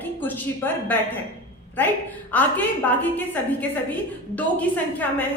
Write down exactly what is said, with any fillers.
की कुर्सी पर बैठे। राइट, आगे बाकी के सभी के सभी दो की संख्या में है।